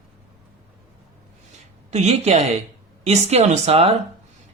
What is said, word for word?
तो ये क्या है? इसके अनुसार